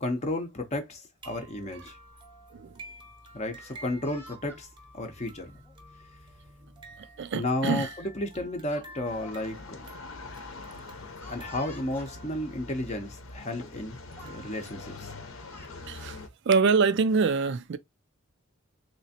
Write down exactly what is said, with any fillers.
control protects our image, right? So control protects our future. Now could you please tell me that uh, like and how emotional intelligence help in relationships? Uh, well, I think uh, the